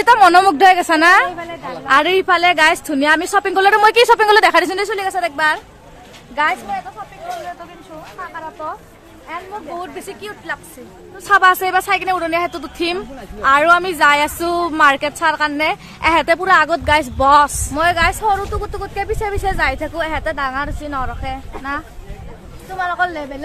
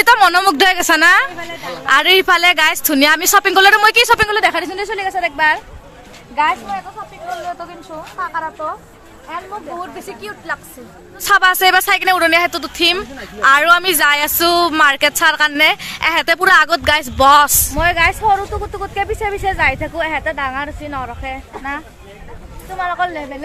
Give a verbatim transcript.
এটা মনোমুগ্ধ হৈ গৈছা না আৰু ইফালে গাইস ধুনিয়া আমি শপিং কৰিলো মই কি শপিং কৰিলো দেখা দিছো নে চলি গৈছে একবাৰ গাইস মই এটা শপিং কৰিলো তো কিনছো কাকাৰাটো এন্ড মোক বহুত বেছি কিউট লাগছে তো চাবা আছে বা চাই কিনে উৰণিয়া হেতু উঠিম আৰু আমি যাই আছো মাৰ্কেট চাৰ কাৰণে এহেতে পুৰা আগত গাইস বস মই গাইস সৰু টুকুটুকুটকে পিছে পিছে যাই থাকো এহেতে ডাঙৰ আছে নৰখে না তোমালোকৰ লেভেল